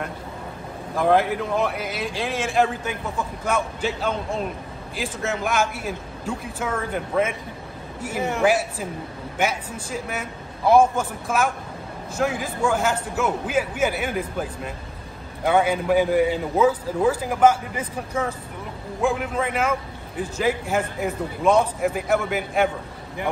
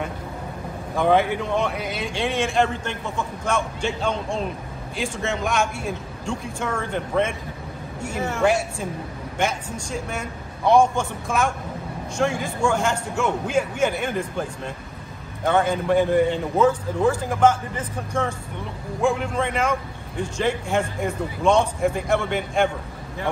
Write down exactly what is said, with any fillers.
All right, they doing all any and everything for fucking clout. Jake on, on Instagram Live eating dookie turds and bread, eating yeah. rats and bats and shit, man. All for some clout. Showing you this world has to go. We at we at the end of this place, man. All right, and and the, and the worst the worst thing about this concurrence, the world we're living right now, is Jake has as the lost as they ever been ever.